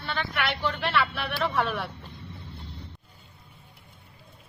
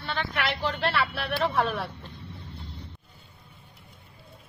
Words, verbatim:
আপনারা ট্রাই করবেন, আপনাদেরও ভালো লাগবে।